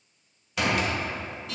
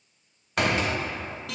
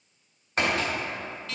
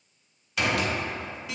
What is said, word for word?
(no speech)